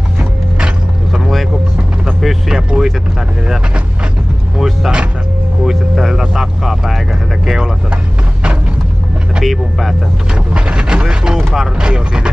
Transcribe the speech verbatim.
Tuossa muuten kun tuota pyssyjä puistetaan, niin niitä muistaa, että puistetaan sieltä takaapäin eikä sieltä keulasta piipun päästä. Tuli suukartio sinne.